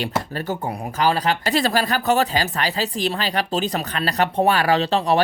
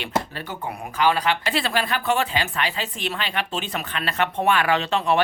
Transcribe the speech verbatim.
นั่นก็กล่องของเขานะครับและที่สำคัญครับเขาก็แถมสาย ไทป์ ซี มาให้ครับตัวที่สำคัญนะครับเพราะว่าเราจะต้องเอาไว้